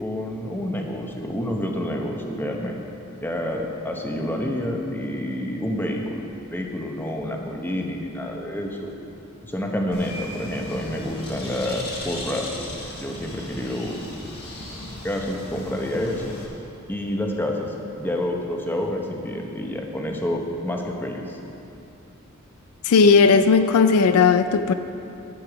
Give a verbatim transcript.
con un negocio, uno que otro negocio realmente. Ya así yo lo haría, y un vehículo, un vehículo no un Lamborghini ni nada de eso. O sea, una camioneta, por ejemplo, a mí me gustan las Ford Raptor, yo siempre he querido casas, compraría eso. Y las casas, ya lo, lo se ahorra sin pie, y ya con eso más que feliz. Sí, eres muy considerado de tu